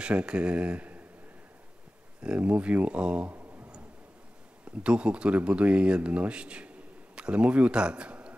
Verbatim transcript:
Leszek mówił o duchu, który buduje jedność, ale mówił tak: